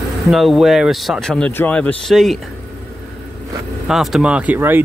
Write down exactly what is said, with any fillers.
No wear as such on the driver's seat. Aftermarket radio.